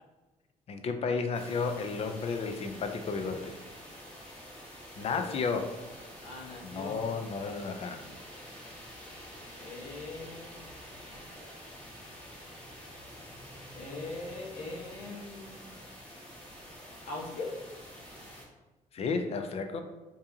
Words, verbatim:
¿En qué país nació el hombre del simpático bigote? Nació. Ah, nació. No, no, no, no. Eh, eh, eh, ¿Austria? Sí, austriaco.